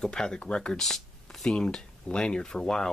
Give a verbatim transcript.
Psychopathic Records themed lanyard for a while.